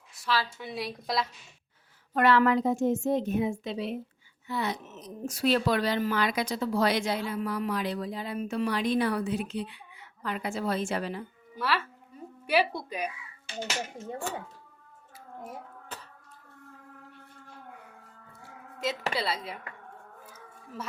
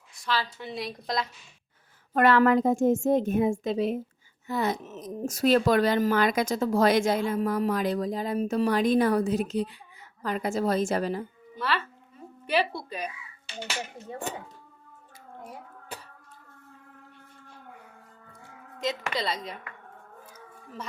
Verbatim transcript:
সার নেই পালা। ওরা আমার কাছে এসে ঘ্যাঁস দেবে, হ্যাঁ শুয়ে পড়বে, আর মার কাছে তো ভয়ে যায় না, মা মারে বলে, আর আমি তো মারি না ওদেরকে, মার কাছে ভয়ই যাবে না। মা কে কুকে তেতে লাগছে।